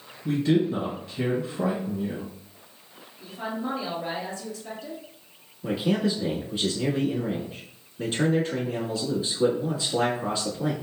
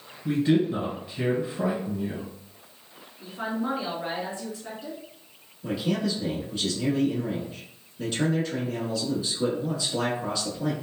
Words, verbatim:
We did not care to frighten you. You find the money all right, as you expected? When a camp is made, which is nearly in range, they turn their trained animals loose, who at once fly across the plain.